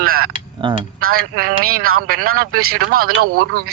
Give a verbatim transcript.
நீ நாம என்னென்ன பேசிக்கிட்டோமோ அதெல்லாம் ஒரு